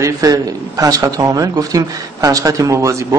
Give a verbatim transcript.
تعریف پنج خط عامل گفتیم پنج خطی موازی با